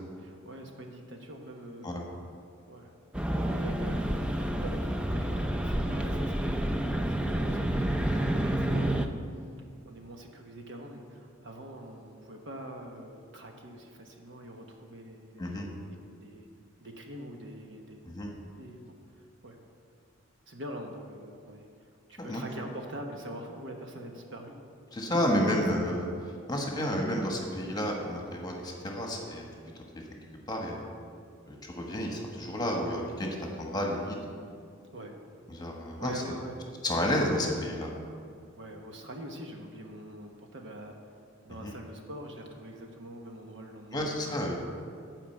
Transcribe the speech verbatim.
Ouais, c'est pas une dictature même, heu, Ouais. ouais. Ça serait ça serait bien, c'est vrai. On est moins sécurisé qu'avant, mais avant, on pouvait pas, heu, traquer aussi facilement et retrouver Mmh mh. des des des crimes ou des des Mmh mh. des ouais. C'est bien là, on peut on est tu peux traquer un portable et savoir où la personne a disparu. C'est ça, mais même, heu, non, c'est bien et même dans ces pays-là, comme la Thaïlande et cetera, c'est tu oublies ton téléphone quelque part et heu, tu reviens, il sera toujours là ou il y aura quelqu'un qui t'attendra limite. Ouais. Genre, heu, non, Ouais, c'est ouais, ouais. tu te sens à l'aise dans ces pays-là. Ouais, Australie aussi, j'avais oublié mon mon portable à dans Mmh la mh. salle de sport, je l'ai retrouvé exactement au même endroit le Ouais, lendemain. c'est ça, ouais.